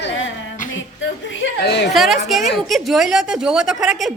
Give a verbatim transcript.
સરસ કેવી મૂકી જોઈ લો તો જોવો તો ખરા કે